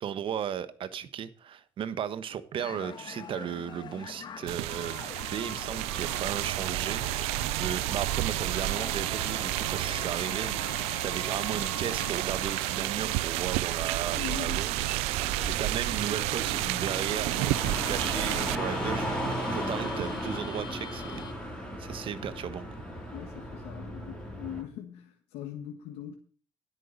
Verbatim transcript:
d'endroits à, à checker. Même par exemple sur Perle, tu sais, t'as le, le bon site euh, B, il me semble, qui a pas changé. Euh, bah après, moi, ça faisait un moment que j'avais pas joué, du coup, quand je suis arrivé, t'avais carrément une caisse qui regardait au-dessus d'un mur pour voir dans la, dans la l'eau. Et t'as même une nouvelle chose derrière, cachée sur la gauche. Quand t'arrives, t'as deux endroits de check, c'est assez perturbant. Ouais, ça fait ça. Ça rajoute beaucoup d'angles.